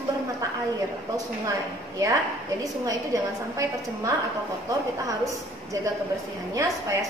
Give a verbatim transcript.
sumber mata air atau sungai ya. Jadi sungai itu jangan sampai tercemar atau kotor, kita harus jaga kebersihannya supaya